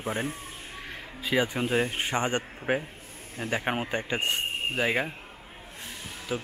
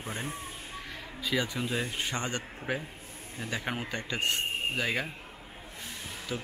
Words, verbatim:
পারেন সিরাজগঞ্জের শাহজাদপুরে দেখার মতো একটা জায়গা।